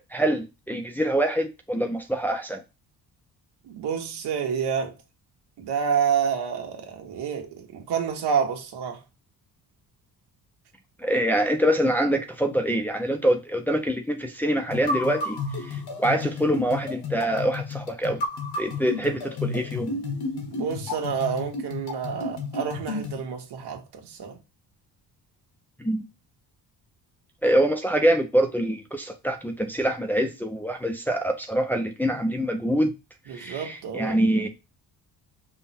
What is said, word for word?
هل الجزيرة واحد ولا المصلحة أحسن؟ بص هي ده يعني ايه مقارنة صعبة الصراحة. إيه يعني أنت مثلا عندك تفضل إيه؟ يعني لو أنت قد- قدامك الاتنين في السينما حاليا دلوقتي وعايز تدخلهم مع واحد أنت واحد صاحبك أوي، ت- تحب تدخل إيه فيهم؟ بص انا ممكن اروح ناحية المصلحة اكتر الصراحة. إيه، هو مصلحة جامد برضه، القصة بتاعته والتمثيل، أحمد عز وأحمد السقا بصراحة الاتنين عاملين مجهود بالظبط اه. يعني.